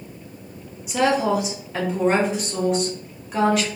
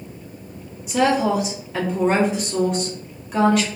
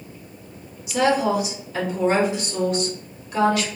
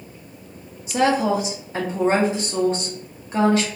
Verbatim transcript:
Serve hot and pour over the sauce. Garnish